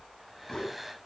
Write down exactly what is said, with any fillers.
(no speech)